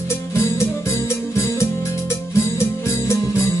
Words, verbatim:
(no speech)